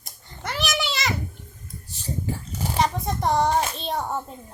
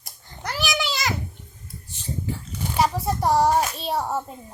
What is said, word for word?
Mamaya na yan. Tapos ito, i-open lang.